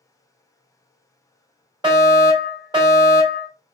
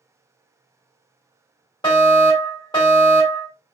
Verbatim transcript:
(no speech)